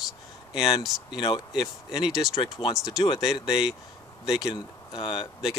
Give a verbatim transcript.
And you know, if any district wants to do it, they they they can uh, they can